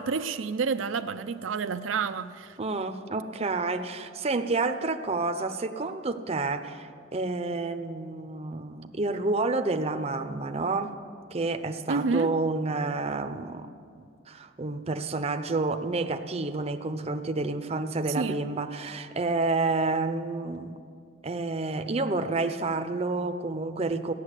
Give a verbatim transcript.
prescindere dalla banalità della trama. Mm, ok. Senti, altra cosa, secondo te ehm, il ruolo della mamma, no? Che è Mhm. stato un, ehm, un personaggio negativo nei confronti dell'infanzia della Sì. bimba. Ehm, eh, io vorrei farlo comunque ricoprire